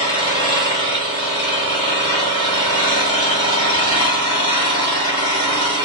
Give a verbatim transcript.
(no speech)